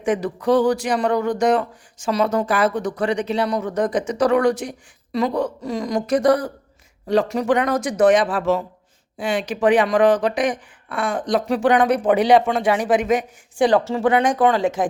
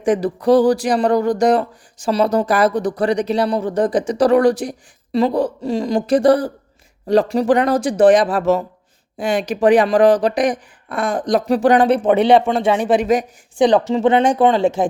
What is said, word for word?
କେତେ ଦୁଃଖ ହେଉଛି ଆମର ହୃଦୟ, ସମସ୍ତଙ୍କୁ କାହାକୁ ଦୁଃଖରେ ଦେଖିଲେ ଆମ ହୃଦୟ କେତେ ତରଳୁଛି। ଆମକୁ ମୁଖ୍ୟତଃ ଲକ୍ଷ୍ମୀ ପୁରାଣ ହେଉଛି ଦୟା ଭାବ କିପରି ଆମର ଗୋଟେ ଲକ୍ଷ୍ମୀ ପୁରାଣ ବି ପଢ଼ିଲେ ଆପଣ ଜାଣିପାରିବେ ସେ ଲକ୍ଷ୍ମୀ ପୁରାଣରେ କ'ଣ ଲେଖା ହେଇଛି।